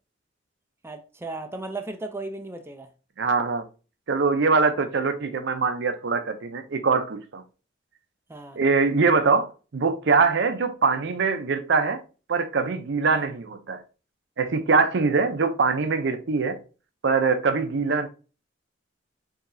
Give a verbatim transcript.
अच्छा, तो मतलब फिर तो कोई भी नहीं बचेगा। हाँ हाँ। चलो ये वाला तो चलो ठीक है, मैं मान लिया थोड़ा कठिन है, एक और पूछता हूँ। हाँ। ए, ये बताओ, वो क्या है जो पानी में गिरता है पर कभी गीला नहीं होता है? ऐसी क्या चीज है जो पानी में गिरती है पर कभी गीला